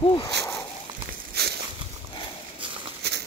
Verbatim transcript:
Whew.